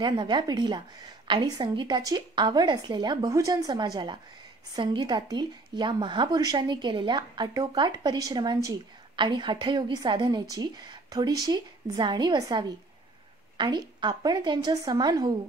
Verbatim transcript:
नव्या पिढीला आणि संगीताची आवड असलेल्या बहुजन समाजाला संगीतातील या महापुरुषांनी केलेल्या आटोकाट परिश्रमांची आणि हठयोगी साधनेची थोडीशी जाणीव असावी आणि आपण त्यांच्या समान होऊ